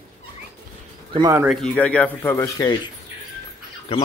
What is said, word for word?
Come on, Ricky, you gotta get off of Pogo's cage.